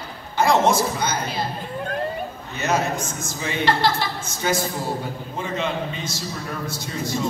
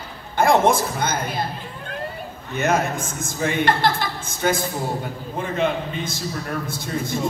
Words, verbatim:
I almost cried. Yeah. Yeah, it's, it's very stressful, but would have gotten me super nervous too. So.